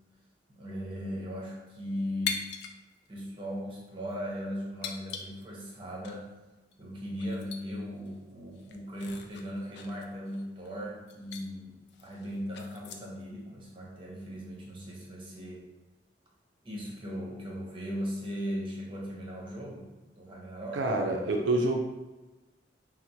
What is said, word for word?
É, eu acho que o pessoal explora elas de uma maneira bem forçada. Eu queria ver o, o, o Kratos pegando aquele martelo do Thor e arrebentando a cabeça dele com esse martelo. Infelizmente, não sei se vai ser isso que eu, que eu vou ver. Você chegou a terminar o jogo do Ragnarok? Cara, eu, eu, jo-